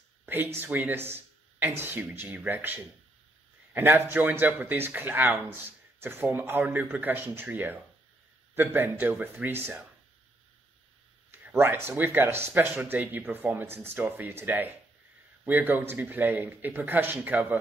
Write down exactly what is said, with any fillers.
Pete Sweenis and Hugh G. Rection. And I've joined up with these clowns to form our new percussion trio, the Bend Over Threesome. Right, so we've got a special debut performance in store for you today. We are going to be playing a percussion cover